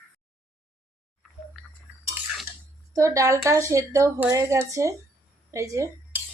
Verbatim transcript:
তো ডালটা সেদ্ধ হয়ে গেছে, এই যে